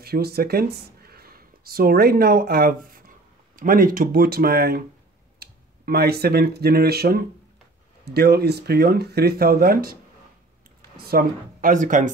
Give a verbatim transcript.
few seconds. So right now I've managed to boot my my seventh generation Dell Inspiron three thousand. So I'm, as you can